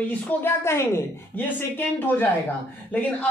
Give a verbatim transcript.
इसको क्या कहेंगे, ये सेकेंड हो जाएगा। लेकिन